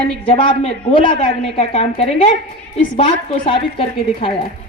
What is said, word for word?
जवाब में गोला दागने का काम करेंगे, इस बात को साबित करके दिखाया।